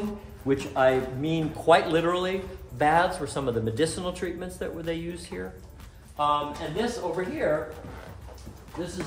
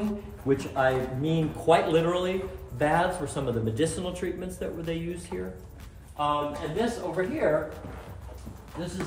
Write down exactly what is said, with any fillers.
which I mean quite literally. Baths were some of the medicinal treatments that they used here. Um, and this over here, this is